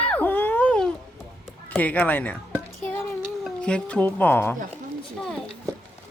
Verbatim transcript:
เค้กอะไรเนี่ยเค้กอะไรไม่รู้เค้กทูบหรอใช่